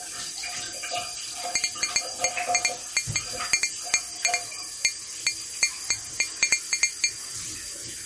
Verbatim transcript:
(no speech)